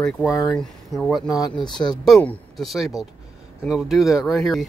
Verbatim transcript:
brake wiring or whatnot, and it says boom, disabled, and it'll do that right here.